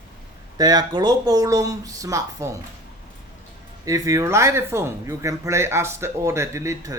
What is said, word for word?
There are global smartphones. If you like the phone, you can play as the order deleted.